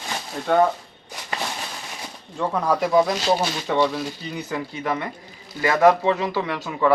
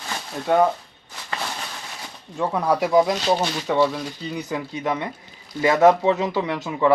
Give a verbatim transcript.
এটা যখন হাতে পাবেন তখন বুঝতে পারবেন যে কী নিছেন কী দামে। লেদার পর্যন্ত মেনশন করা